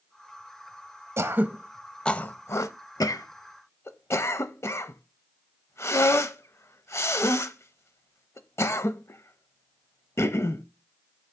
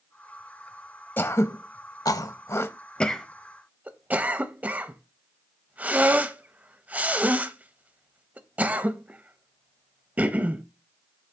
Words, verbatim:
(no speech)